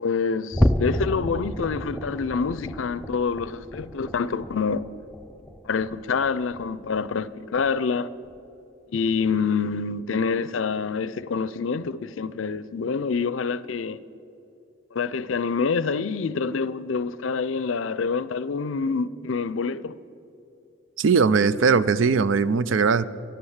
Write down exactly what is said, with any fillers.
Pues eso es lo bonito de disfrutar de la música en todos los aspectos, tanto como para escucharla, como para practicarla y mm, tener esa, ese conocimiento que siempre es bueno y ojalá que, ojalá que te animes ahí y trates de, bu- de buscar ahí en la reventa algún eh, boleto. Sí, hombre, espero que sí, hombre, y muchas gracias.